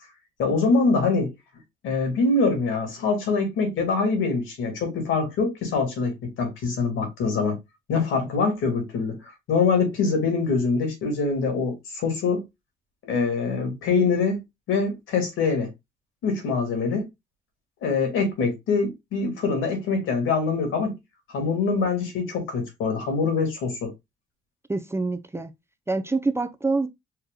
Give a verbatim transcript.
Ya o zaman da hani e, bilmiyorum ya, salçalı ekmek ya daha iyi benim için. Ya çok bir farkı yok ki salçalı ekmekten pizzanın, baktığın zaman. Ne farkı var ki öbür türlü? Normalde pizza benim gözümde işte üzerinde o sosu, e, peyniri ve fesleğeni. Üç malzemeli e, ekmekli bir fırında ekmek, yani bir anlamı yok ama hamurunun bence şeyi çok kritik bu arada. Hamuru ve sosu. Kesinlikle. Yani çünkü baktığın